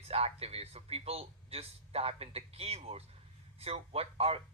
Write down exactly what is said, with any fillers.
it's activated. So people just type in the keywords. So what are